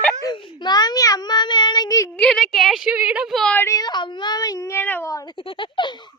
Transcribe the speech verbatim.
മാമി അമ്മാമ്മയാണെങ്കിൽ ഇങ്ങനെ കേശുവിയുടെ ഫോണിൽ അമ്മാമ്മ ഇങ്ങനെ പോണ്.